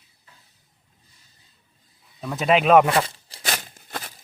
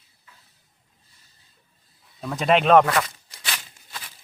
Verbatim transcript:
เดี๋ยวมันจะได้อีกรอบนะครับ